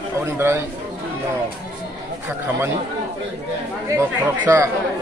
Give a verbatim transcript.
Aurimbrai no kakamani bo koroksa